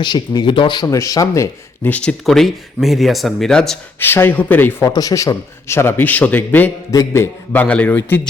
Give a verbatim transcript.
ঐতিহাসিক নিদর্শনের সামনে নিশ্চিত করেই মেহেদী হাসান মিরাজ, শাই হোপের এই ফটো সেশন সারা বিশ্ব দেখবে দেখবে বাঙালির ঐতিহ্য